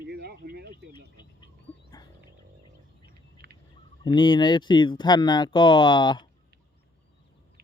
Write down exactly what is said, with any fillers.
นี่นะ เอฟ ซี ทุกท่านนะก็